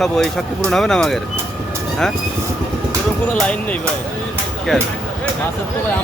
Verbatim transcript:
খাবো এই শক্তি পূরণ হবে না আমাদের? হ্যাঁ, কোনো লাইন নেই ভাই। কেন?